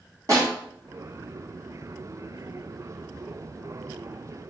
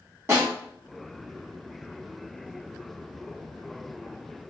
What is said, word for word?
(no speech)